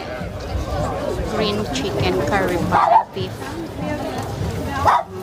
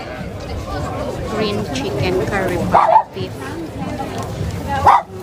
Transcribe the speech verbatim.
Green chicken curry, beef.